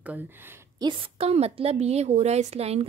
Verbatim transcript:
इसका मतलब ये हो रहा है इस लाइन